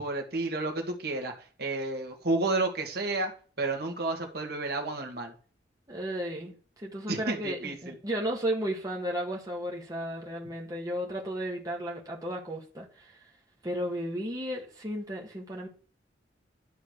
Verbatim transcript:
por el estilo, lo que tú quieras, eh, jugo de lo que sea, pero nunca vas a poder beber agua normal. Ey, si tú supieras que Difícil. yo no soy muy fan del agua saborizada realmente, yo trato de evitarla a toda costa, pero vivir sin, te- sin poner